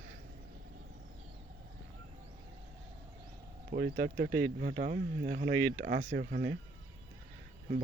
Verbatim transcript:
পরিত্যক্ত একটা ইটভাটা, এখনো ইট আছে ওখানে।